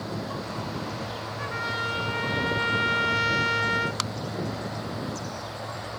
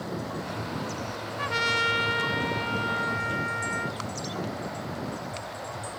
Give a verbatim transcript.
(no speech)